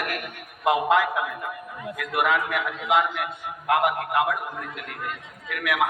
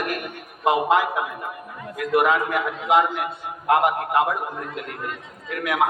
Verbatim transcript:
का उपाय करें। इस दौरान में हरिद्वार में बाबा की कावड़ उमड़ी चली गई। फिर मैं